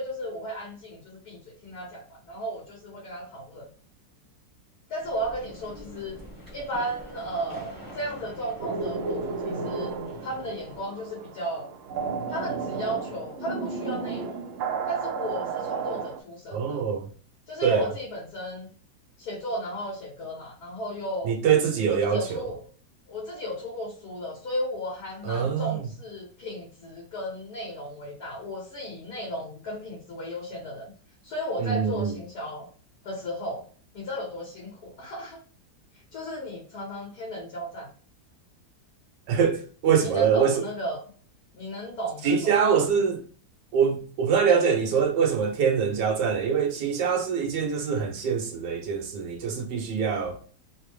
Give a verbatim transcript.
就是我会安静，就是闭嘴听他讲完，然后我就是会跟他讨论。但是我要跟你说，其实一般呃这样的状况的雇主，其实他们的眼光就是比较，他们只要求，他们不需要内容。但是我是创作者出身的，哦、就是因为我自己本身写作，然后写歌嘛，然后又你对自己有要求。我自己有出过书了，所以我还蛮重视品质跟内容为大。哦、我是以内容跟品质为优先的人，所以我在做行销的时候，嗯、你知道有多辛苦？就是你常常天人交战。为什么？你能懂那个？你能懂？行销我是我我不太了解你说为什么天人交战呢？因为行销是一件就是很现实的一件事，你就是必须要。